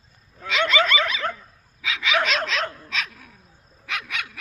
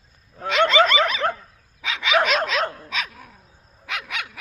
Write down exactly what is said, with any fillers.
(no speech)